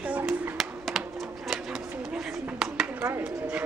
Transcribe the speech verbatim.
Right.